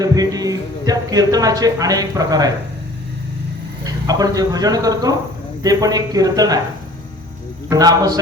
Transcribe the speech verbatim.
भेटी, त्या कीर्तनाचे अनेक प्रकार आहेत. आपण जे भजन करतो ते पण एक कीर्तन आहे. नाम